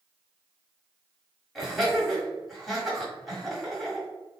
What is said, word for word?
(no speech)